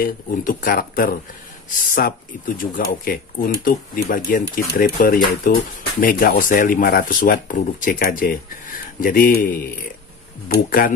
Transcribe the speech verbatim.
Untuk karakter sub itu juga oke. Okay. Untuk di bagian kit draper yaitu Mega O C L lima ratus watt produk C K J. Jadi bukan